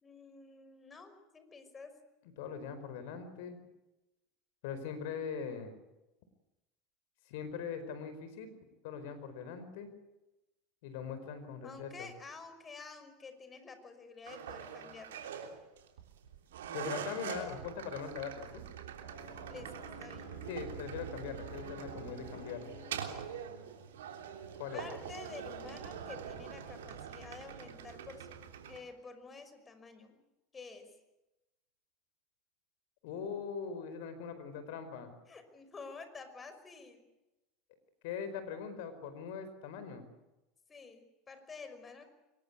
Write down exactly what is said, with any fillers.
Mm, no, sin pistas. Todos los días por delante, pero siempre, siempre está muy difícil, todos los días por delante y lo muestran con Aunque, recetas. aunque, aunque tienes la posibilidad de poder cambiarlo. Pero que no cambie la respuesta para no saberla, ¿sí? Listo, está bien. Sí, prefiero cambiarla, quiero usarla como de cambiar. ¿Cuál es? Parte del humano que tiene la capacidad de aumentar por, su, eh, por nueve su tamaño. ¿Qué es? Uh, esa también es una pregunta trampa. No, está fácil. ¿Qué es la pregunta? ¿Por nueve tamaño? Sí, parte del humano